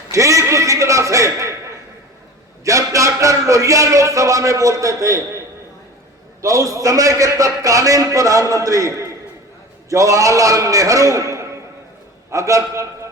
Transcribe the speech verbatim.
ठीक उसी तरह से जब डॉक्टर लोहिया लोकसभा में बोलते थे तो उस समय के तत्कालीन प्रधानमंत्री जवाहरलाल नेहरू अगर